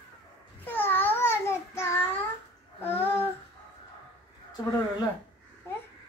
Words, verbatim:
ഇഷ്ടപ്പെടല്ലേ?